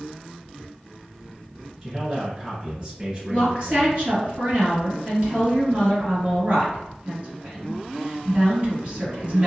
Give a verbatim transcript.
Lock Sandchuck for an hour and tell your mother I'm all right, answered Ben, bound to assert his